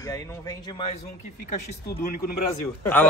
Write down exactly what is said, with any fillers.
E aí não vende mais um que fica X tudo único no Brasil. Ah lá.